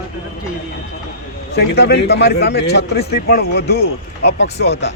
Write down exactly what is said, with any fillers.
સંગીતાબેન, તમારી સામે છત્રીસ થી પણ વધુ અપક્ષો હતા.